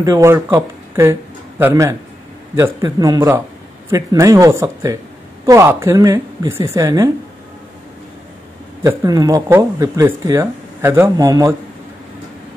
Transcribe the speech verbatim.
world cup के दरमियान Jasprit Bumrah fit नहीं हो सकते तो आखिर में बीसीसीआई ने जसप्रीत बुमराह को रिप्लेस किया एज अ मोहम्मद